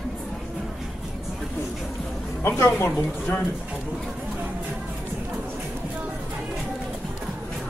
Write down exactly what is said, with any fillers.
남자 양말 너무 드셔야 돼.